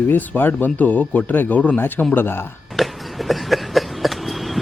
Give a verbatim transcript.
Spot ಬಂತು ಕೊಟ್ರೆ ಗೌಡ್ರು ನಾಚ್ಕೊಂಬಿಡದ.